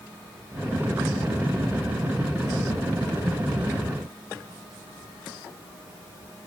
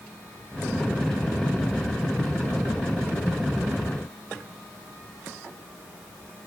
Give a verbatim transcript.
(no speech)